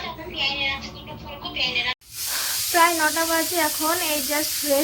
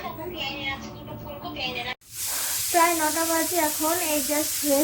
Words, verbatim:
প্রায় নটা বাজে এখন, এই জাস্ট